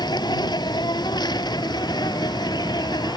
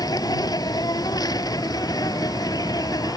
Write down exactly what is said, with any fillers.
(no speech)